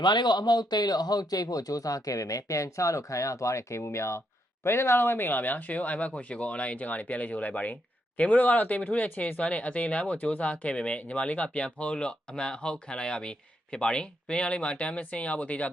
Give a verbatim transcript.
မြန်မာလေးကအမောက်သိမ်းလို့အဟုတ်ကျိတ်ဖို့စူးစမ်းခဲ့ပေမဲ့ပြန်ချလို့ခံရသွားတဲ့ဂိမ်းမှုများပရိသတ်များလုံးပဲမင်္ဂလာများရွှေရုံ iPad ခွန်ရှိကို online အကျဉ်းကနေပြန်လဲကြိုလိုက်ပါတယ်ဂိမ်းမှုတွေကတော့တင်မထူးတဲ့ချိန်စွမ်းနဲ့အစိမ်လမ်းဖို့စူးစမ်းခဲ့ပေမဲ့ညီမလေးကပြန်ဖို့လို့အမှန်ဟုတ်ခံလိုက်ရပြီးဖြစ်ပါတယ်တွင်းရလေးမှာတမ်းမစင်းရဖို့တေချာ